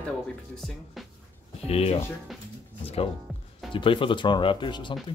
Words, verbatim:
that we'll be producing in yeah. the future. Let's go. Do you play for the Toronto Raptors or something?